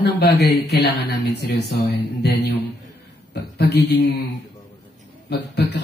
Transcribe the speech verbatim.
Anong bagay kailangan namin seryosohin? And then yung pagiging mag, pagka